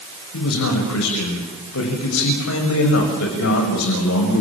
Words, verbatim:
He was not a Christian, but he could see plainly enough that God was no longer